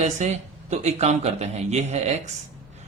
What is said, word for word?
ऐसे, तो एक काम करते हैं, ये है x